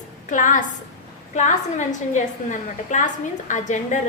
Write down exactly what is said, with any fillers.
Class క్లాస్ని mention చేస్తుంది అనమాట. Class means ఆ జెండర్